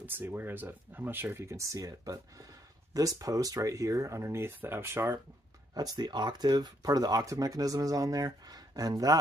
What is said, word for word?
let's see, where is it? I'm not sure if you can see it, but this post right here underneath the F sharp, that's the octave, part of the octave mechanism is on there. And that